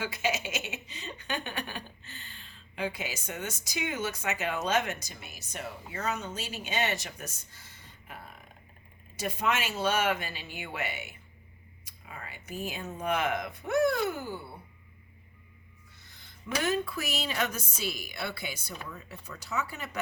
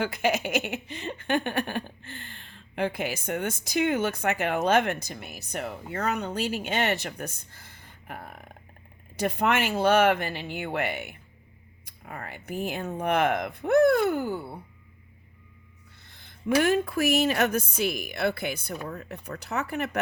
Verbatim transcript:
Okay. Okay, so this two looks like an eleven to me. So you're on the leading edge of this uh, defining love in a new way. All right, be in love. Woo! Moon Queen of the Sea. Okay, so we're if we're talking about